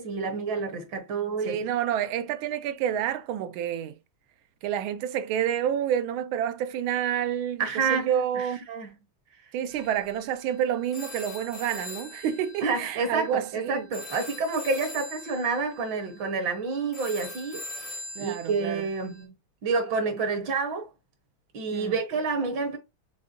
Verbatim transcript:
sí, la amiga la rescató y Sí, así. no, no, esta tiene que quedar como que, que la gente se quede, uy, no me esperaba este final, qué sé Ajá, yo. ajá. Sí, sí, para que no sea siempre lo mismo que los buenos ganan, ¿no? Ajá, Algo exacto, así, exacto. Así como que ella está obsesionada con el, con el amigo y así, y claro, claro. que, digo, con el, con el chavo, y Mm. ve que la amiga